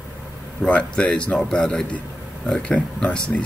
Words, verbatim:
Right, there is not a bad idea. Okay, nice and easy.